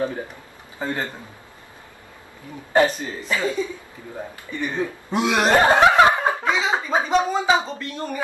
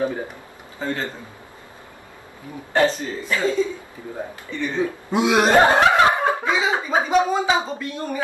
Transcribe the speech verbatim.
Kami datang. Kami datang. Asik. Tiduran. Tidur. Gitu tiba-tiba muntah, gue bingung nih.